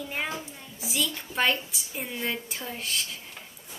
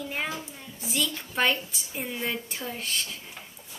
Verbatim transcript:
Now Zeke bites in the tush.